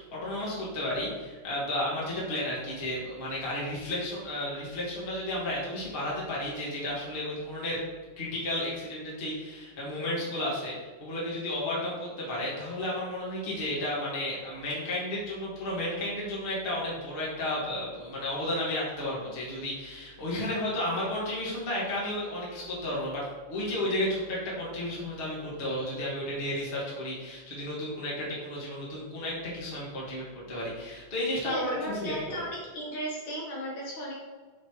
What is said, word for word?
Autonomous করতে পারি, আহ, বা আমার যেটা প্ল্যান আর কি, যে মানে গাড়ির রিফ্লেকশন রিফ্লেকশনটা যদি আমরা এত বেশি বাড়াতে পারি যে যেটা আসলে ওই ধরনের ক্রিটিক্যাল অ্যাক্সিডেন্টের যেই মুভমেন্টস গুলো আছে ওগুলোকে যদি ওভারকাম করতে পারে, তাহলে আমার মনে হয় কি যে এটা মানে ম্যানকাইন্ডের জন্য, পুরো ম্যানকাইন্ডের জন্য একটা অনেক বড় একটা আহ, মানে অবদান আমি রাখতে পারবো। যে যদি ওইখানে হয়তো আমার কন্ট্রিবিউশনটা একা আমি অনেক কিছু করতে পারবো, বাট ওই যে ওই জায়গায় ছোট্ট একটা কন্ট্রিবিউশন হয়তো আমি করতে পারবো যদি আমি ওটা নিয়ে রিসার্চ করি, যদি নতুন কোনো একটা টেকনোলজি বা নতুন কোনো একটা কিছু আমি কন্ট্রিবিউট করতে পারি। তো এই জিনিসটা হ্যাঁ, আমার অনেক তোমার ফ্যাসিনেটিং প্ল্যানটা লাগে। অনেক ইন্টারেস্টিং, আমার কাছে অনেক